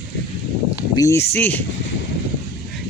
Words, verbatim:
Busy.